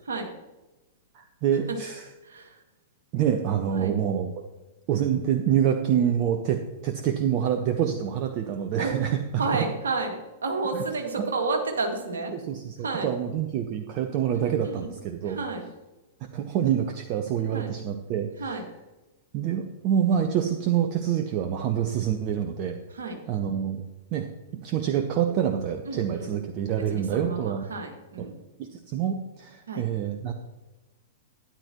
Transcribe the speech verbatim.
はい。で、ね、あの、はい。もう、お膳で入学金も手、手付金も払って、デポジットも払っていたのではい、はい。あ、もうすでにそこは終わってたんですそうね。そうそうそう、あとはもうはい。元気よく通ってもらうだけだったんですけれど、はい。本人の口からそう言われてしはい。まって、はい。で、もうまあ一応そっちの手続きはまあ半分進んでいるので、はい。あの、ね、気持ちが変わったらまたチェンマイうん。続けていられ別にるんだそのまま、よとははい。うん。言いつつも、はい。えーな